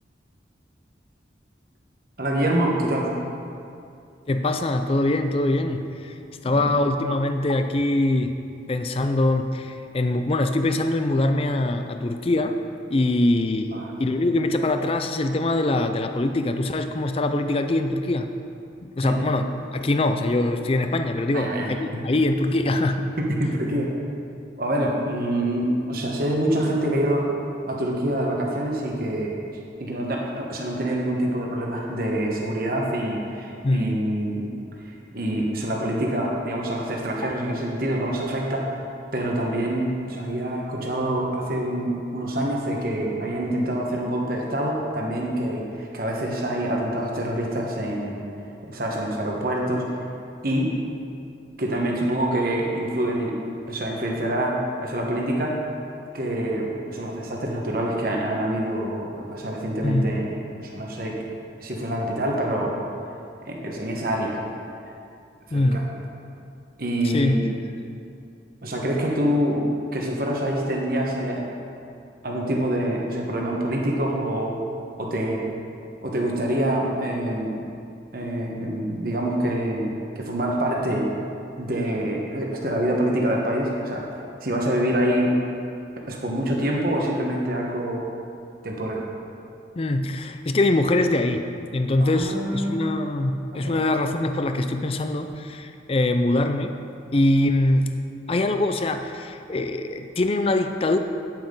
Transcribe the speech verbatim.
Hola Guillermo, ¿qué tal? ¿Qué pasa? ¿Todo bien? ¿Todo bien? Estaba últimamente aquí pensando en, mu- bueno, estoy pensando en mudarme a, a Turquía y, y lo único que me echa para atrás es el tema de la, de la política. ¿Tú sabes cómo está la política aquí en Turquía? O sea, bueno, aquí no, o sea, yo estoy en España, pero digo, ahí, ahí en Turquía. En Turquía. A ver, mm, o sea, sé de mucha gente que ha ido a Turquía de vacaciones y que, y que no, te- o sea, no tenía ningún tipo de problemas de seguridad y, y, Mm, y o sea, la política, digamos, hacia extranjeros en ese sentido no nos afecta, pero también o sea, había escuchado hace un- unos años de que habían intentado hacer un golpe de Estado, también que, que a veces hay atentados terroristas en, ¿sabes?, en los aeropuertos. Y que también supongo que influye, o sea, influenciará eso la política, que son los desastres naturales que han, han habido, o sea, mm. recientemente, pues, no sé si fue en la capital, pero eh, es en esa área, cerca. Mm, Y, sí. o sea, ¿crees que tú, que si fueras ahí tendrías eh, algún tipo de, no sé, problemas políticos o, o te, o te gustaría, eh, eh, digamos, que, que formar parte de, de la vida política del país? O sea, si vas a vivir ahí, ¿es por mucho tiempo o simplemente algo temporal? Mm, Es que mi mujer es de ahí, entonces es Ah, una, es una de las razones por las que estoy pensando eh, mudarme. Y mm, hay algo, o sea, eh, tiene una dictadura